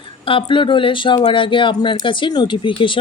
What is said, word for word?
upload হলে সবার আগে আপনার কাছে নোটিফিকেশন